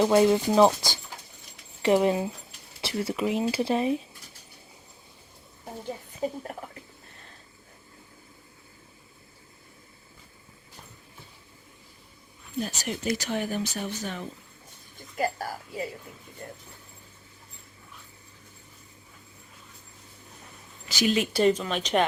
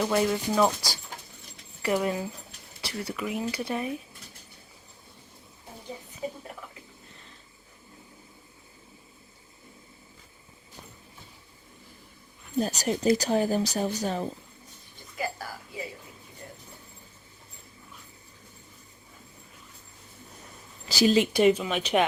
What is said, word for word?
away with not going to the green today? I'm guessing no. Let's hope they tire themselves out. Just get that. Yeah, you think you did. She leaped over my chair.